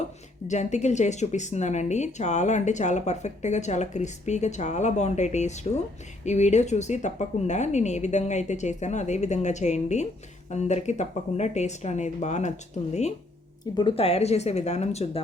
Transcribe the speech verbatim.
జంతికలు చేసి చూపిస్తున్నానండి. చాలా అంటే చాలా పర్ఫెక్ట్గా, చాలా క్రిస్పీగా, చాలా బాగుంటాయి టేస్ట్. ఈ వీడియో చూసి తప్పకుండా నేను ఏ విధంగా అయితే చేశానో అదే విధంగా చేయండి. అందరికీ తప్పకుండా టేస్ట్ అనేది బాగా నచ్చుతుంది. ఇప్పుడు తయారు చేసే విధానం చూద్దాం.